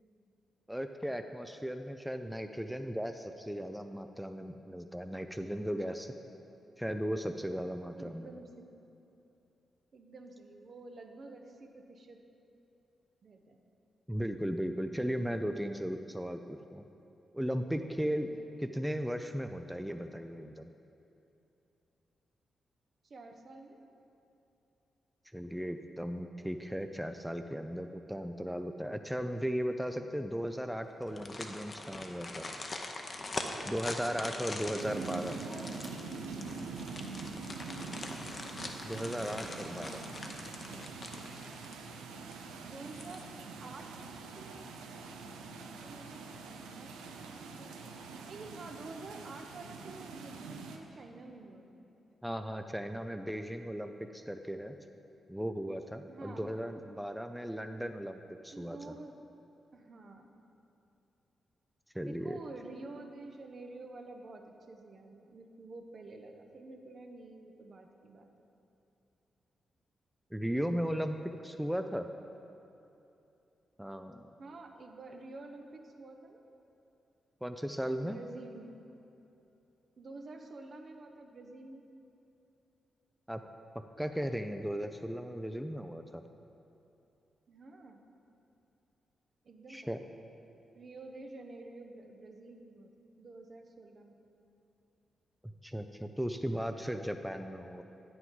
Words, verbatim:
अर्थ के एटमॉस्फेयर में शायद नाइट्रोजन गैस सबसे ज्यादा मात्रा में मिलता है। नाइट्रोजन जो गैस है शायद वो सबसे ज्यादा मात्रा में एकदम है। सही। एकदम सही, वो लगभग अस्सी प्रतिशत रहता है। बिल्कुल बिल्कुल। चलिए मैं दो तीन सव- सवाल पूछता हूँ। ओलंपिक खेल कितने वर्ष में होता है ये बताइए एकदम। चार साल में। चलिए एकदम ठीक है, चार साल के अंदर होता है, अंतराल होता है। अच्छा मुझे ये बता सकते हैं दो हज़ार आठ का ओलंपिक गेम्स कहाँ हुआ था? दो हज़ार आठ और दो हज़ार बारह। दो हज़ार आठ और बारह। दो हजार आठ में अ, नहीं नहीं, हाँ दो हजार आठ वाला तो मेरे ख्याल से चाइना में हुआ था। हाँ हाँ, चाइना में बीजिंग ओलंपिक्स करके है, वो हुआ था। और हाँ हाँ। दो हज़ार बारह में लंदन ओलंपिक्स हुआ था। दो हाँ, मेरे को चलिए। रियो दे जनेरियो वाला बहुत अच्छे से याद है, मेरे को वो पहले लगा, फिर मेरे को लगा नहीं वो तो बात की बात है। रियो में ओलंपिक्स हुआ था। हाँ। हाँ एक बार रियो ओलंपिक्स हुआ था ना, कौन से साल में? ब्राजील में। दो हजार सोलह में हुआ था ब्राजील में। आप पक्का कह रहे हैं दो हज़ार सोलह में ब्राजील में हुआ था? हाँ एकदम अच्छा। पक्का। रियो दे जनेरियो ब्र, ब्राजील में हुआ था दो हजार सोलह में। अच्छा अच्छा, तो उसके बाद फिर जापान में हुआ।